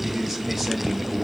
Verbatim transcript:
They said